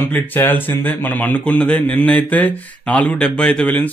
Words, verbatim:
Complete చేయాల్సిందే. మనం అనుకున్నదే. నిన్నైతే నాలుగు డెబ్బై అయితే వెళ్ళింది.